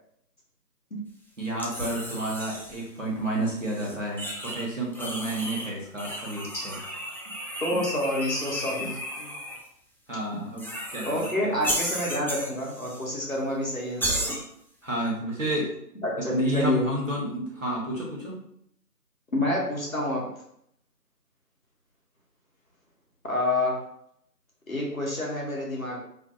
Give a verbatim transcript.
यहाँ पर तुम्हारा एक पॉइंट माइनस किया जाता है, पोटेशियम परमैंगनेट है इसका सही उत्तर। तो सॉरी सो सॉरी। हाँ ओके, आगे से मैं ध्यान रखूंगा और कोशिश करूंगा भी सही है। हाँ मुझे अच्छा ये हम हम दोनों। हाँ पूछो पूछो। मैं पूछता हूँ अब आ, एक क्वेश्चन है मेरे दिमाग